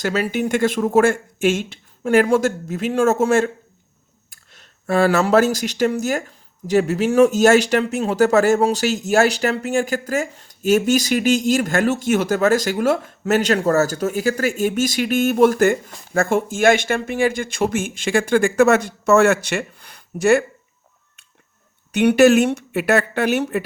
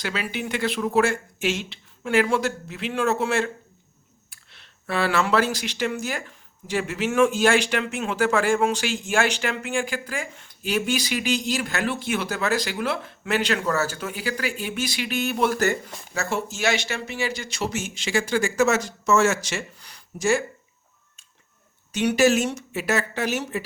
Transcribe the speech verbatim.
Seventeen থেকে শুরু করে এইট, মানে এর মধ্যে বিভিন্ন রকমের নাম্বারিং সিস্টেম দিয়ে যে বিভিন্ন ইআই স্ট্যাম্পিং হতে পারে এবং সেই ইআই স্ট্যাম্পিংয়ের ক্ষেত্রে এ বি সি ডি ইর ভ্যালু কী হতে পারে সেগুলো মেনশন করা আছে। তো এক্ষেত্রে A B C D E বলতে দেখো ইআই স্ট্যাম্পিংয়ের যে ছবি সেক্ষেত্রে দেখতে পাওয়া যাচ্ছে যে তিনটে লিম্ব, এটা একটা লিম্ব, এটা